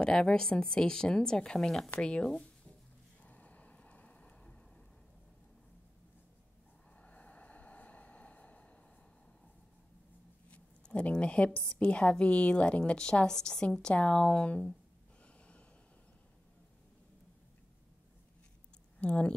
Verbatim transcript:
whatever sensations are coming up for you. Letting the hips be heavy, letting the chest sink down. On